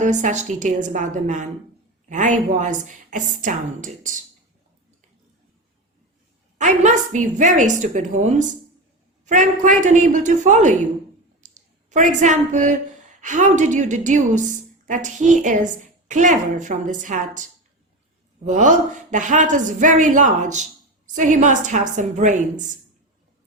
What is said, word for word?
such details about the man. I was astounded. I must be very stupid, Holmes, for I am quite unable to follow you. For example, how did you deduce that he is clever from this hat? Well, the hat is very large, so he must have some brains.